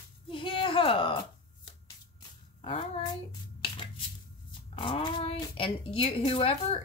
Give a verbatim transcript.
Yeah. All right. All right. And you, whoever